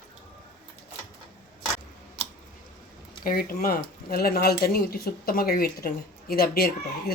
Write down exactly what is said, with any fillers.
கழுவிட்டோமா, நல்லா நாலு தண்ணி ஊற்றி சுத்தமாக கழுவி எடுத்துடுங்க. இது அப்படியே இருக்கட்டும்.